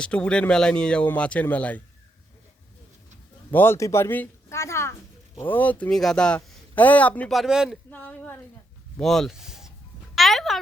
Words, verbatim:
কেষ্টপুরের মেলায় নিয়ে যাব, মাছের মেলায়। বল তুই পারবি? গাধা। ও তুমি গাধা। এই আপনি পারবেন? না আমি পারি না। বল।